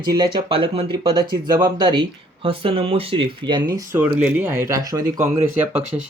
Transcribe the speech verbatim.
जिल्ह्याच्या पालकमंत्री पदाची जबाबदारी हसन मुश्रीफ यांनी सोडलेली आहे। राष्ट्रवादी काँग्रेस या पक्षाशी